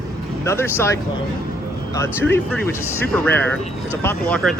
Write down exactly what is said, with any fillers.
Another cyclone. Uh, Tutti Frutti, which is super rare. It's a pop locker at the